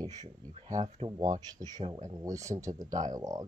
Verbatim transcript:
You have to watch the show and listen to the dialogue.